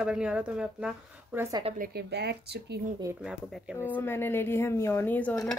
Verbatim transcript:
खबर नहीं आ रहा, तो मैं अपना पूरा सेटअप लेके बैठ चुकी हूँ। वेट मैं आपको बैठ के तो मैंने ले ली है मेयोनीज और ना